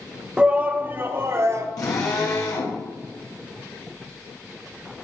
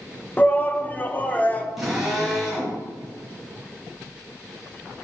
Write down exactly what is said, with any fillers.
(no speech)